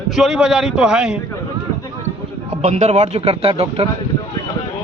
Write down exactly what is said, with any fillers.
चोरी बाजारी तो है ही। बंदरवाड़ जो करता है डॉक्टर